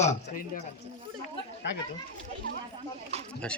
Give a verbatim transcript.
काय घेतो